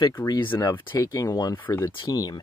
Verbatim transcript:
specific reason of taking one for the team.